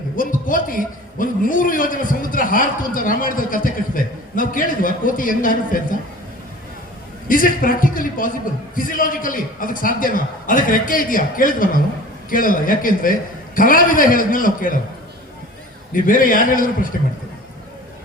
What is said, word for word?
ಒಂದು ಕೋತಿ ಒಂದು ನೂರು ಯೋಜನೆ ಸಮುದ್ರ ಹಾರ್ತು ಅಂತ ರಾಮಾಯಣದಲ್ಲಿ ಕಥೆ ಕಟ್ಟಿದೆ. ನಾವು ಕೇಳಿದ್ವಾ ಕೋತಿ ಹೆಂಗ ಆಗುತ್ತೆ ಅಂತ? Is it practically possible? Physiologically ಅದಕ್ಕೆ ಸಾಧ್ಯನಾ? ಅದಕ್ಕೆ ರೆಕ್ಕೆ ಇದೆಯಾ? ಕೇಳಿದ್ವಾ ನಾವು? ಕೇಳಲ್ಲ. ಯಾಕೆಂದ್ರೆ ಕಲಾವಿದ ಹೇಳಿದ್ಮೇಲೆ ನಾವು ಕೇಳಲ್ಲ. ನೀವು ಬೇರೆ ಯಾರು ಹೇಳಿದ್ರು ಪ್ರಶ್ನೆ ಮಾಡ್ತೀವಿ.